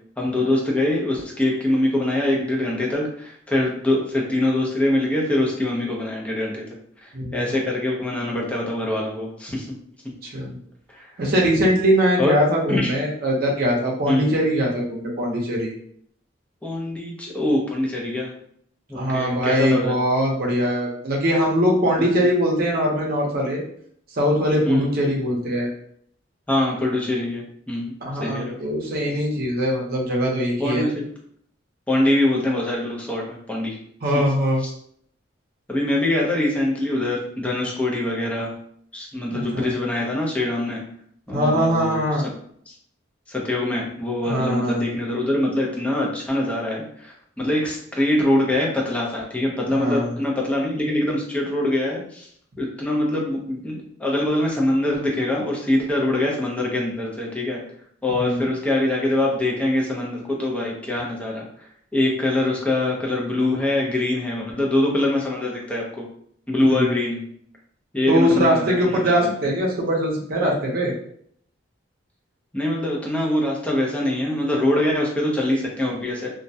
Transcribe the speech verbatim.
हम दो दोस्त गए, उस केक की मम्मी को बनाया एक डेढ़ घंटे तक। फिर दो फिर तीनों दोस्त गए मिल के, फिर उसकी मम्मी को बनाया डेढ़ घंटे तक। हम्म, ऐसे करके बनाना पड़ता है, बताओ घर वालों को। अच्छा। ऐसे रिसेंटली मैं और गया था घूमने, इधर गया था, हम्म। पौंडीचेरी गया था घूमने, पौंडीचेरी। पौंडीच ओ पौंडीचेरी क्या? ओके, हाँ कैसा भाई था उधर? बहुत बढ़िया है, मतलब कि हम लोग पौंडीचेरी बोलते हैं नॉर्मल, नॉर्थ वाले, साउथ वाले हम्म। पुडुचेरी बोलते हैं। हाँ पुडुचेरी है, हम्म, सही कह हाँ रहे हो। तो सेम ही चीज है, मतलब जगह तो एक ही है। पौंडी पौंडी भी बोलते हैं बहुत सारे लोग, शॉर्ट में पौंडी। हाँ हाँ। अभी मैं भी गया था रिसेंटली उधर, धनुषकोडी वगैरह। स- मतलब जो अच्छा। ब्रिज बनाया था ना श्री राम ने, अ, हाँ हाँ हाँ वो हाँ सत, सतयुग में, वो हाँ वाला मतलब हाँ देखने उधर उधर मतलब इतना अच्छा नज़ारा है। मतलब एक स्ट्रेट रोड गया है पतला सा, ठीक है, पतला मतलब हाँ इतना पतला नहीं, लेकिन एकदम स्ट्रेट रोड गया है। इतना मतलब अगल बगल में समंदर दिखेगा, और सीधा रोड गया है समंदर के अंदर से, ठीक है। और फिर हम्म, उसके आगे जाके जब आप देखेंगे समंदर को, तो भाई क्या नज़ारा। एक कलर उसका कलर ब्लू है, ग्रीन है, मतलब दो दो कलर में समंदर दिखता है आपको, ब्लू और हम्म। ग्रीन। एक तो उस नंबर रास्ते के ऊपर जा नज़ारा। सकते हैं क्या, उसके ऊपर चल सकते हैं रास्ते पे? नहीं मतलब उतना वो रास्ता वैसा नहीं है, मतलब रोड गया है उस पे तो चल ही सकते हैं, ऑब्वियस है।